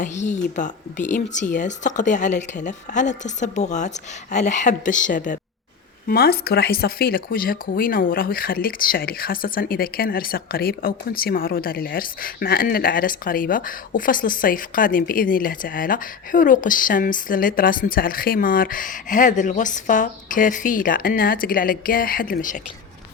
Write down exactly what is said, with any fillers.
هيبة بامتياز تقضي على الكلف، على التصبغات، على حب الشباب. ماسك راح يصفي لك وجهك وينوره ويخليك تشعلي، خاصة إذا كان عرسك قريب أو كنتي معروضة للعرس، مع أن الأعراس قريبة وفصل الصيف قادم بإذن الله تعالى. حروق الشمس، الإطراس نتاع الخمار، هذه الوصفة كفيلة أنها تقلع لك كاع حد المشاكل.